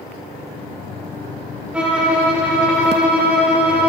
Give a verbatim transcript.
(no speech)